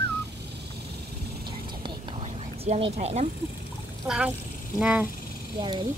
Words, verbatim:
You want me to tighten them? Nah. Nah. Yeah, ready?